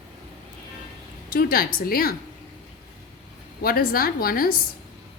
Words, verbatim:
Two types, இல்லையா? What is that? One is